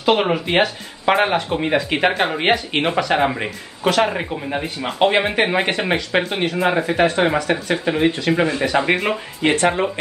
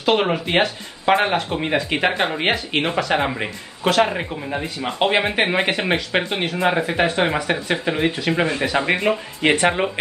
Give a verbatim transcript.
todos los días para las comidas, quitar calorías y no pasar hambre. Cosa recomendadísima. Obviamente no hay que ser un experto ni es una receta esto de MasterChef, te lo he dicho, simplemente es abrirlo y echarlo